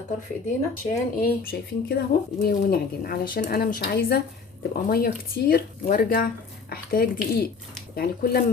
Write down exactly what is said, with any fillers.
طرف ايدينا عشان ايه شايفين كده اهو ونعجن، علشان انا مش عايزه تبقى ميه كتير وارجع احتاج دقيق. يعني كل ما